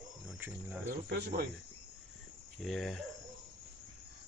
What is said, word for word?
Non c'è inlasso. Yeah.